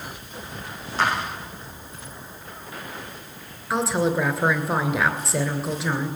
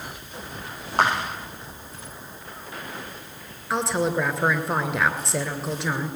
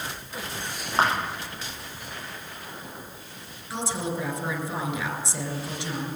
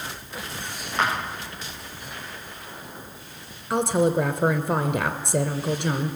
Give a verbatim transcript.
"I'll telegraph her and find out," said Uncle John.